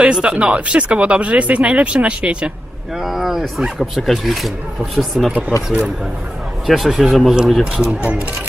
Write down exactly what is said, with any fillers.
To jest to, no wszystko było dobrze, że jesteś najlepszy na świecie. Ja jestem tylko przekaźnikiem, to wszyscy na to pracują. Tak. Cieszę się, że możemy dziewczynom pomóc.